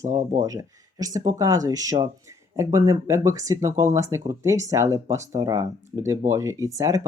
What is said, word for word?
Слава Боже. Що ж це показує, що якби, не, якби світ навколо нас не крутився, але пастора, люди Божі і церква